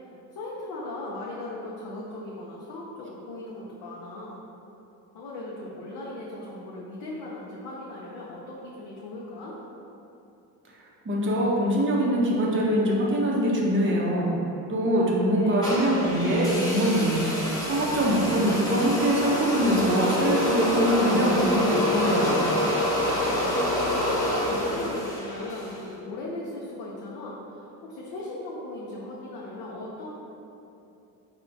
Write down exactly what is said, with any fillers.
사이트마다 말이 다르면 자극적이거나 상업적으로 보이는 것도 많아. 아무래도 좀 온라인에서 정보를 믿을 만한지 확인하려면 어떤 기준이 좋을까? 먼저 공신력 있는 기관 자료인지 확인하는 게 중요해요. 또 전문가 서명 관계, 공무원인지, 상업적 목적으로 함께 상품에서 신뢰도를 보여주면 그런 게 우선이죠. 공신력 있는 기관이 오래됐을 수가 있잖아. 혹시 최신 정보인지 확인하려면 어떤